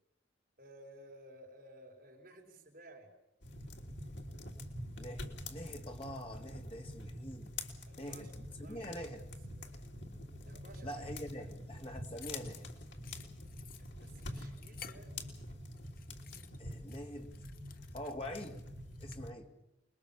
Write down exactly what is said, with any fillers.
آه ناهد السباعي. ناهد ناهد الله، ناهد ده اسم جديد. ناهد سميها ناهد. لا هي ناهد، احنا هنسميها ناهد. ناهد اه وعيد، اسم عيد.